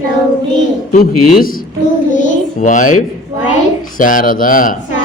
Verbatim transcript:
to his wife Sarada.